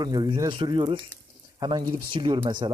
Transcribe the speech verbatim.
Yüzüne sürüyoruz. Hemen gidip siliyorum mesela.